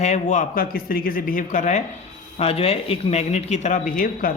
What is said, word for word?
है वो आपका किस तरीके से बिहेव कर रहा है, जो है एक मैग्नेट की तरह बिहेव कर